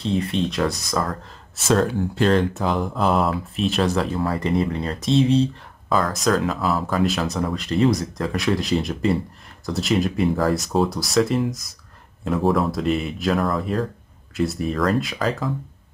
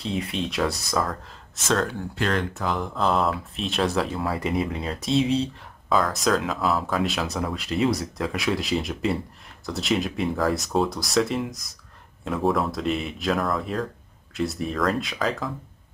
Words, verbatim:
key features or certain parental um, features that you might enable in your T V, or certain um, conditions under which to use it. I can show you to change the pin. So to change the pin, guys, go to settings. You're gonna go down to the general here, which is the wrench icon.